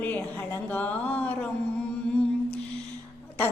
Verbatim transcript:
அலங்காரம்